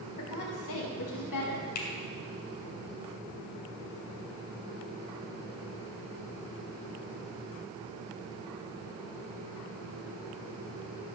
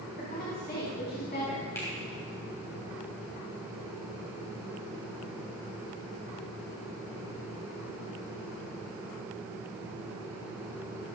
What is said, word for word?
For God's sake, which is better?